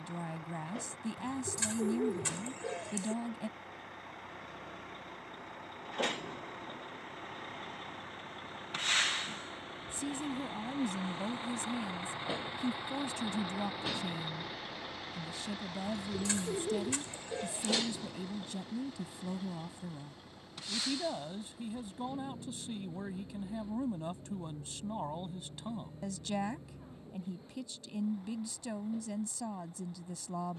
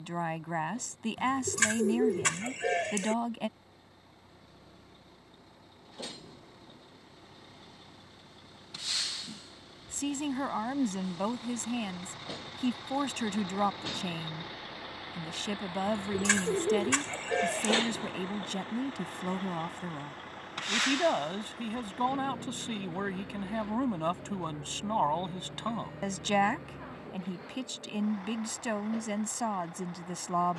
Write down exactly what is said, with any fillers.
dry grass, the ass lay near him, the dog and seizing her arms in both his hands, he forced her to drop the chain. And the ship above remaining steady, the sailors were able gently to float her off the rock. If he does, he has gone out to sea where he can have room enough to unsnarl his tongue. As Jack, and he pitched in big stones and sods into the slob.